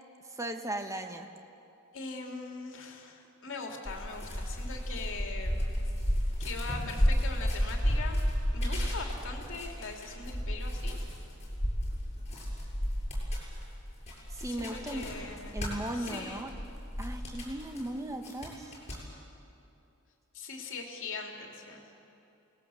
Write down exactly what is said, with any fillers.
sos al año? Eh, me gusta, me gusta. Siento que, que va perfecto con la temática. Me gusta bastante la decisión del pelo así. Sí, me gusta el, el moño, sí. ¿No? Ah, ¿qué lindo el moño de atrás? Sí, sí, es gigante. Sí.